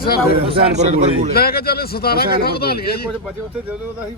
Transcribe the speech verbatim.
ਲੈ ਕੇ ਚੱਲੇ ਸਤਾਰਾਂ ਘੰਟਾ ਵਧਾ ਲਿਆ ਜੀ।